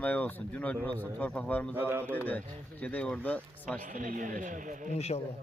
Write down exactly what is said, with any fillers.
olsun. Gün olsun torpaklarımıza da gidelim. Gidelim orada saçtığını yerleşelim. İnşallah.